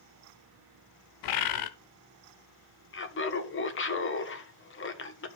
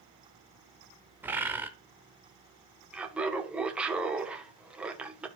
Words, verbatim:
You better watch out. I need to